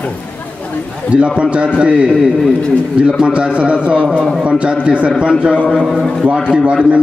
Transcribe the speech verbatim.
जिला पंचायत के जिला पंचायत सदस्य, पंचायत के सरपंच, वार्ड के वार्ड में